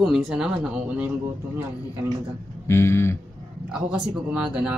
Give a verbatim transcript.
Minsan naman nauuna yung boto niya, hindi kami nag- mm. Ako kasi pag umaga na